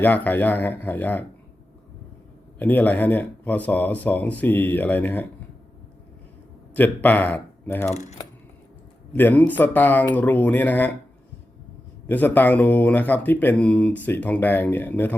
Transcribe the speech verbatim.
ยากหายากฮะหายากอันนี้อะไรฮะเนี่ยพศสองสี่อะไรเนี่ยฮะเจ็ดแปดนะครับเหรียญสตางค์รูนี่นะฮะเหรียญสตางค์รูนะครับที่เป็นสีทองแดงเนี่ยเนื้อทอง